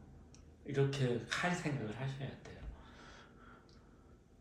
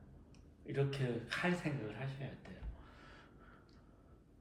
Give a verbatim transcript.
이렇게 할 생각을 하셔야 돼요.